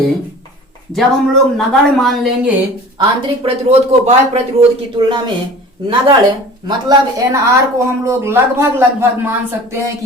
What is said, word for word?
जब हम लोग नगण्य मान लेंगे आंतरिक प्रतिरोध को बाह्य प्रतिरोध की तुलना में, नगण्य मतलब एन आर को हम लोग लगभग लगभग मान सकते हैं कि